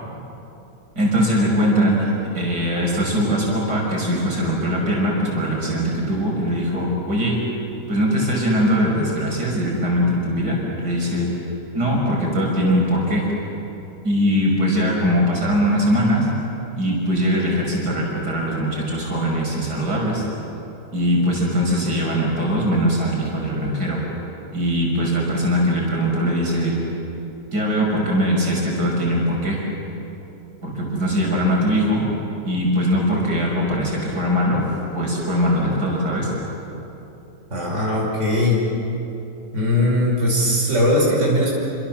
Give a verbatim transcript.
Entonces le cuentan eh, a, esto a, su, a su papá que su hijo se rompió la pierna pues, por el accidente que tuvo y le dijo, oye, pues no te estás llenando de desgracias directamente en tu vida. Le dice, no, porque todo tiene un porqué. Y pues ya como pasaron unas semanas y pues llega el ejército a reclutar a los muchachos jóvenes y saludables. Y pues entonces se llevan a todos menos al hijo del granjero. Y pues la persona que le preguntó le dice, ya veo por qué me decías que todo tiene un porqué. Porque pues no se llevaron a tu hijo y pues no porque algo parecía que fuera malo, pues fue malo del todo, ¿sabes? Ah, ok. Mm, pues la verdad es que también es